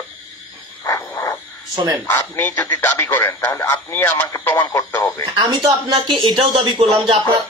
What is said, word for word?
শোনেন, আপনি যদি দাবি করেন তাহলে আপনি আমাকে প্রমাণ করতে হবে। আমি তো আপনাকে এটাও দাবি করলাম যে আপনার